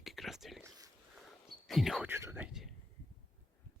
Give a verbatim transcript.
Який красивий ліс. І не хочу туди йти.